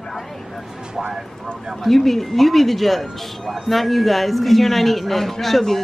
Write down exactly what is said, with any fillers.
You be you be the judge, not you guys, because you're not eating it. She'll be the